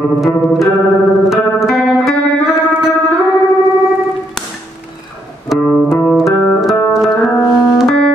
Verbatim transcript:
(no speech)